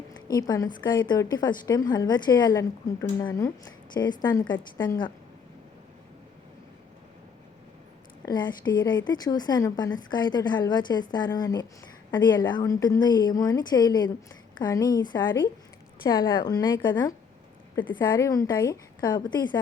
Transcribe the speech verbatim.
ఈ పనసకాయతోటి first time halwa చేయాలనుకుంటున్నాను. చేస్తాను ఖచ్చితంగా. లాస్ట్ ఇయర్ అయితే చూశాను పనసకాయతోటి హల్వా చేస్తారు అని. అది ఎలా ఉంటుందో ఏమో అని చేయలేదు. కానీ ఈసారి చాలా ఉన్నాయి కదా, ప్రతిసారి ఉంటాయి, కాకపోతే ఈసారి